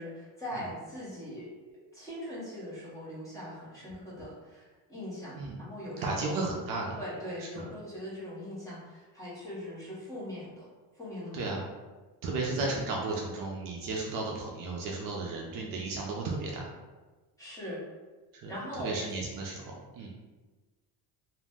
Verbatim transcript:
在自己青春期的时候留下很深刻的印象，然嗯，后有时候打击会很大的，对对，有时是。候觉得这种印象还确实是负面的，负面的很对啊，多。特别是在成长过程中，你接触到的朋友、接触到的人对你的影响都会特别大。是，然是，特别后是年轻的时候，嗯。